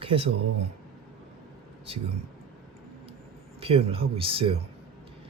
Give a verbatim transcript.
해서 지금 표현을 하고 있어요.